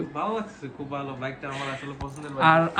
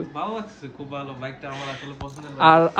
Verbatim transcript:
ভালো লাগছে, খুব ভালো। বাইকটা আমার আসলে পছন্দের। আর